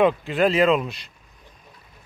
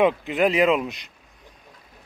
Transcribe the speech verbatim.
Çok güzel yer olmuş.